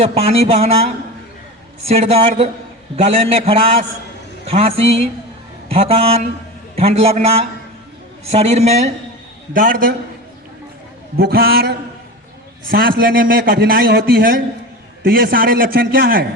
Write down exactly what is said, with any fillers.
पानी बहना, सिर दर्द, गले में खराश, खांसी, थकान, ठंड लगना, शरीर में दर्द, बुखार, सांस लेने में कठिनाई होती है, तो ये सारे लक्षण क्या है?